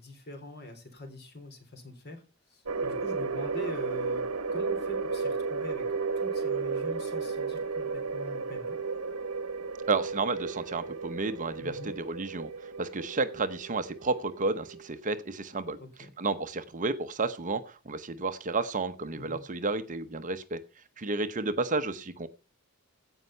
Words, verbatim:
différents et à ses traditions et ses façons de faire. Et du coup, je me demandais euh, comment on fait pour s'y retrouver avec toutes ces religions sans se sentir complètement perdu. Alors c'est normal de se sentir un peu paumé devant la diversité des Mhm. religions, parce que chaque tradition a ses propres codes, ainsi que ses fêtes et ses symboles. Ok. Maintenant, pour s'y retrouver, pour ça, souvent, on va essayer de voir ce qui rassemble, comme les valeurs de Mhm. solidarité ou bien de respect. Puis les rituels de passage aussi,